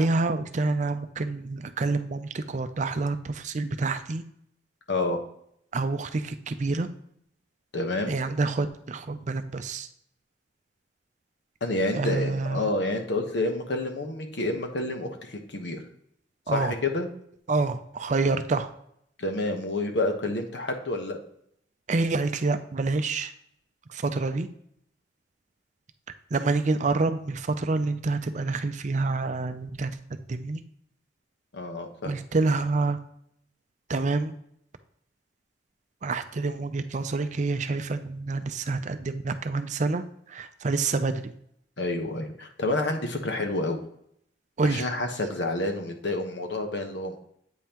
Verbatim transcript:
عليها قلت لها انا ممكن اكلم مامتك واوضح لها التفاصيل بتاعتي، اه. او اختك الكبيره. هي تمام. عندها اخوات اخوات بنات بس. انا يعني انت اه. اه يعني انت قلت يا اما اكلم امك يا اما اكلم اختك الكبيره، صح اه. كده؟ اه خيرتها. تمام. ويبقى كلمت حد ولا لا؟ هي قالت لي لا بلاش الفتره دي، لما نيجي نقرب من الفتره اللي انت هتبقى داخل فيها ان انت هتتقدم لي. اه فاهم. قلت لها تمام، احترم وجهة نظرك، هي شايفة انها لسه هتقدم لها كمان سنة فلسه بدري. ايوه ايوه. طب انا عندي فكره حلوه قوي، عشان قولي. حاسك زعلان ومتضايق من الموضوع باين اللي هو